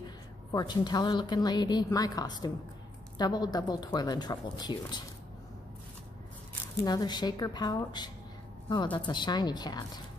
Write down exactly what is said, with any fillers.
Fortune teller looking lady, my costume. Double, double toilet trouble, cute. Another shaker pouch. Oh, that's a shiny cat.